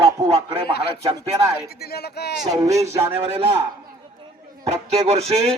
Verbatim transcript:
बापू वाकडे महाराज चॅम्पियन आहेत. सव्वीस जानेवारीला प्रत्येक वर्षी